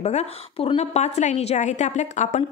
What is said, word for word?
बघा पूर्ण पाच लाईनी ज्या आहेत त्या आपल्या आपण